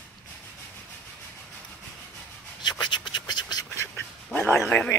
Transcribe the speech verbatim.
シュクシュクシュクシュクシュクシュク。バリバリバリバリ。